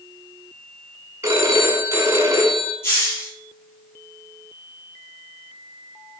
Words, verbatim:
(no speech)